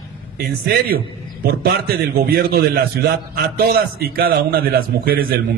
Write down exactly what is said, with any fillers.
en serio por parte del gobierno de la ciudad a todas y cada una de las mujeres del mundo.